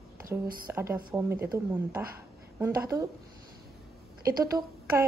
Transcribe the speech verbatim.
terus ada vomit itu muntah. Muntah tuh itu tuh kayak